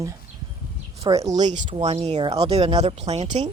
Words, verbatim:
for at least one year. I'll do another planting